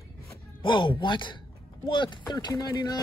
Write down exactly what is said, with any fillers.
Whoa, what? What? thirteen ninety-nine.